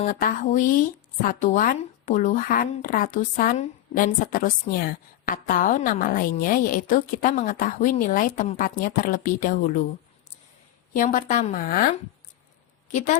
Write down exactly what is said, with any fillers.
mengetahui satuan, puluhan, ratusan, dan seterusnya. Atau nama lainnya yaitu kita mengetahui nilai tempatnya terlebih dahulu. Yang pertama, kita